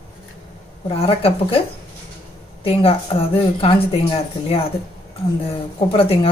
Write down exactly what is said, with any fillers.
ஒரு அரை கப்புக்கு தேங்காய், அதாவது காஞ்சி தேங்காய் இருக்கு இல்லையா, அது அந்த கொப்பரை தேங்காய்